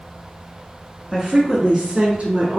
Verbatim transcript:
I frequently sank to my